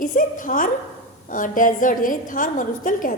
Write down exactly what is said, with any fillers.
इसे थार डेजर्ट यानी थार मरुस्थल कहते हैं।